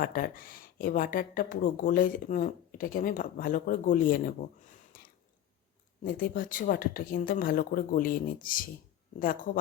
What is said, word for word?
Butter. এই বাটারটা পুরো গলে এটাকে আমি ভালো করে গলিয়ে নেব। দেখতেই পাচ্ছ বাটারটা কিন্তু আমি ভালো করে গলিয়ে নিচ্ছি। দেখো